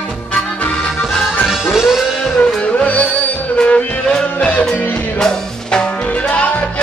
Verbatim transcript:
Vuelve, vuelve, bien de vida. Mira que